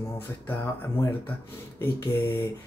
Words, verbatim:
Moff está muerta y que